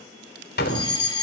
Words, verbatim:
(no speech)